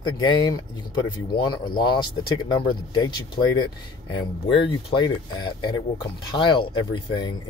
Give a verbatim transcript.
the game. You can put if you won or lost, the ticket number, the date you played it, and where you played it at, and it will compile everything